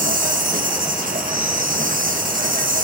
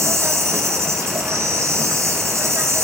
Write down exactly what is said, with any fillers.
(no speech)